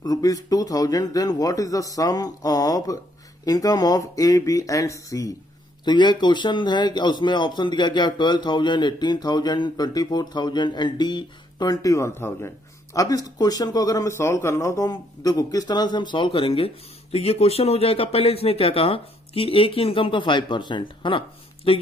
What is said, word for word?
rupees two thousand, then what is the sum of income of A, B and C? तो ये question है कि उसमें option दिया गया twelve thousand, eighteen thousand, twenty four thousand and D twenty one thousand. अब इस question को अगर हमें सॉल्व करना हो तो हम देखो किस तरह से हम सॉल्व करेंगे। तो ये क्वेश्चन हो जाएगा, पहले इसने क्या कहा कि ए की इनकम का फाइव परसेंट है ना,